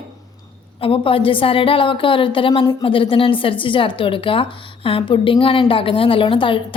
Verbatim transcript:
അപ്പോൾ പഞ്ചസാരയുടെ അളവൊക്കെ ഓരോരുത്തരുടെ മധുരത്തിനനുസരിച്ച് ചേർത്ത് കൊടുക്കുക. പുഡിങ്ങാണ് ഉണ്ടാക്കുന്നത്. നല്ലോണം